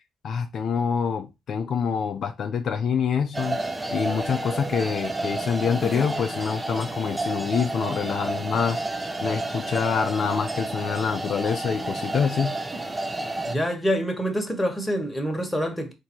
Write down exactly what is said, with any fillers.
Ah, tengo, tengo como bastante trajín y eso, y muchas cosas que, que hice el día anterior, pues sí me gusta más como ir sin audífonos, relajarme más, no escuchar nada más que el sonido de la naturaleza y cositas así. Ya, ya, y me comentas que trabajas en, en un restaurante.